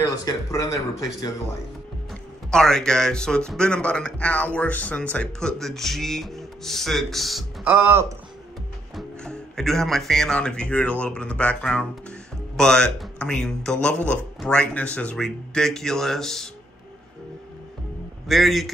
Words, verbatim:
Here, let's get it, put it on there and replace the other light. All right, guys, so it's been about an hour since I put the G six up. I do have my fan on if you hear it a little bit in the background, but I mean, the level of brightness is ridiculous. There you can